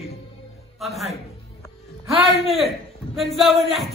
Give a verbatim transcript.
طب هاي هاي من من زاوية